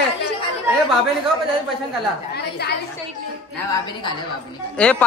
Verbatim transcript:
ए बाबे निकाल पचास पैसा निकाला। ए बाबे निकाले बाबे निकाले।